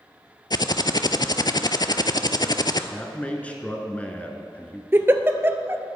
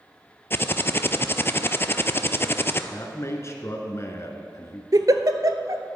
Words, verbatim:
That made Strut mad.